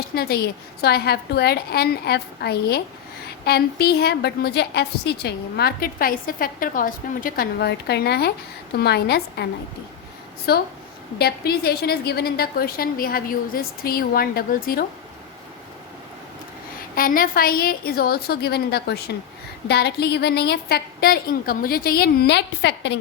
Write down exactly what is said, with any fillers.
National चाहिए, सो I have to add N F I A. M P है but मुझे F C चाहिए, market price से factor cost में मुझे कन्वर्ट करना है, तो minus N I T. So depreciation is given in the question, we have used is three one zero zero. N F I A is also given in the question, directly given नहीं है। Factor income मुझे चाहिए net factor